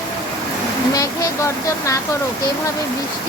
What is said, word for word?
মেঘে গর্জন না করো, এভাবে বৃষ্টি